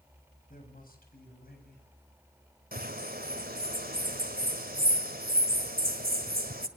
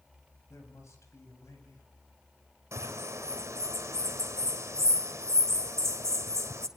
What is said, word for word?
There must be a way.